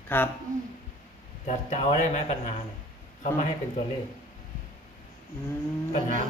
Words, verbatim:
ครับจะจะเอาได้ไหมปัญหาเนี่ยเขาไม่ให้เป็นตัวเลขปัญหา